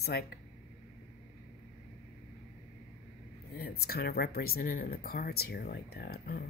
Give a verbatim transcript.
It's like, it's kind of represented in the cards here like that. Oh.